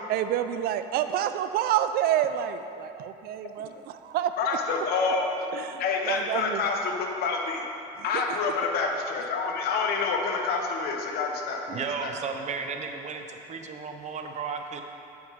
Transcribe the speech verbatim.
Hey, they'll be like, Apostle Paul said, like, like, okay, brother. First of all, ain't nothing Pentecostal about me. I grew up in a Baptist church. I don't, I don't even know what Pentecostal is, so y'all just stop. Yo, so Mary, that nigga went into preaching one morning, bro. I could,